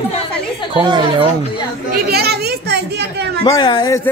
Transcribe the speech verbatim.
con el león. Y hubiera visto el día que me mandaron. Vaya, este